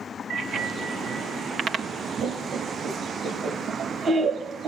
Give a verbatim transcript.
(no speech)